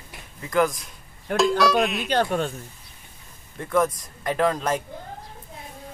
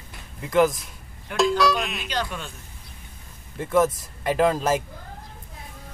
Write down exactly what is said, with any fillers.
because because I don't like